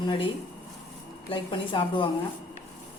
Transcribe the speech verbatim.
முன்னாடி லைக் பண்ணி சாப்பிடுவாங்க.